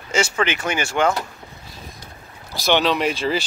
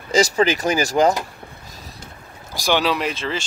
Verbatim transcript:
is pretty clean as well. Saw no major issue.